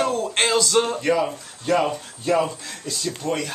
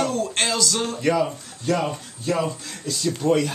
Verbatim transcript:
Elsa. Yo, yo, yo, it's your boy